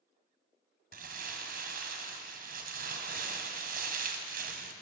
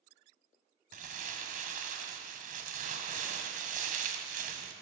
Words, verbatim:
(no speech)